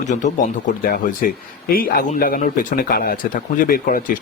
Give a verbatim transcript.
পর্যন্ত বন্ধ করে দেওয়া হয়েছে। এই আগুন লাগানোর পেছনে কারা আছে তা খুঁজে বের করার চেষ্টা